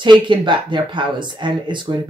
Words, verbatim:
taking back their powers, and it's going to